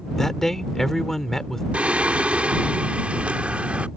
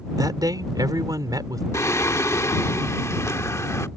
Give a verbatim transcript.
That day, everyone met with